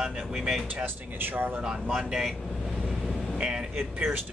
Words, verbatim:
That we made testing at Charlotte on Monday, and it appears to